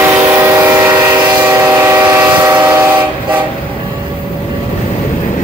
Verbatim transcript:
(no speech)